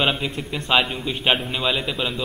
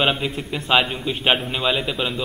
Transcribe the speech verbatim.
और आप देख सकते हैं सात जून को स्टार्ट होने वाले थे, परंतु